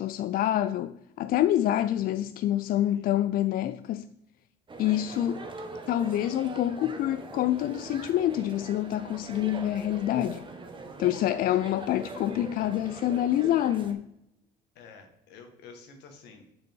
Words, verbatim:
saudável, até amizade às vezes que não são tão benéficas, isso talvez um pouco por conta do sentimento de você não estar tá conseguindo ver a realidade. Então isso é uma parte complicada a se analisar, né? É, eu, eu sinto assim,